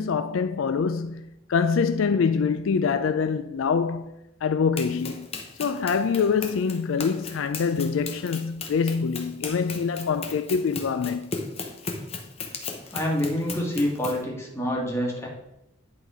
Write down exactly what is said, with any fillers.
often follows consistent visibility rather than loud advocacy. So, have you ever seen colleagues handle rejections gracefully, even in a competitive environment? I am beginning to see politics not just